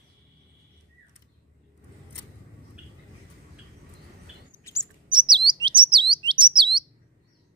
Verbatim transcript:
(no speech)